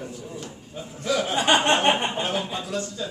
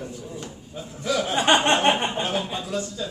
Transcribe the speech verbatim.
Wala bang padulas dyan.